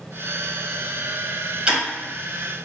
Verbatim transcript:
(no speech)